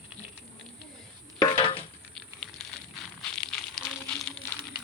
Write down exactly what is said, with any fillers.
(no speech)